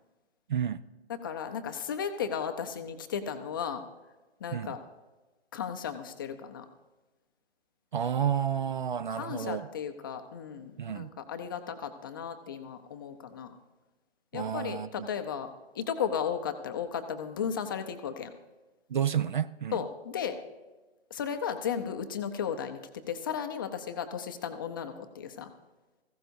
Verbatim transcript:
うん。だからなんか全てが私に来てたのは、なうん。んか感謝もしてるかな。ああ、なるほど。感謝っていうか、うん、うん。なんかありがたかったなって今思うかな。やっぱりああ、例えばいとこが多かったら多かった分分散されていくわけやん。どうしてもね。うん。そう。で、それが全部うちの兄弟に来てて、さらに私が年下の女の子っていうさ。